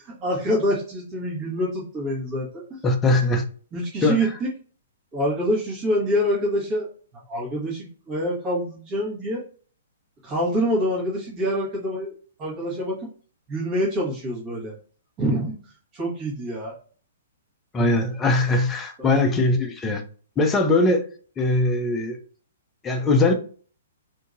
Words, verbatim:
Arkadaş düştü, bir gülme tuttu beni zaten. Üç kişi gittik. Arkadaş düştü, ben diğer arkadaşa arkadaşı ayağa kaldıracağım diye kaldırmadım arkadaşı, diğer arkadaşa, arkadaşa bakıp gülmeye çalışıyoruz böyle. Çok iyiydi ya. Aynen. Bayağı keyifli bir şey yani. Mesela böyle e, yani özel